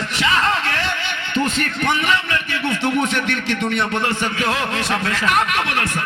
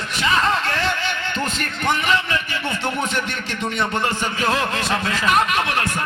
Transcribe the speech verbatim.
चाहोगे तो उसी पंद्रह मिनट की गुफ्तगू से दिल की दुनिया बदल सकते हो, अपने आप को बदल सकते हो।